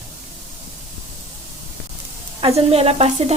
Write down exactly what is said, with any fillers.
अजून मी याला पाच ते दहा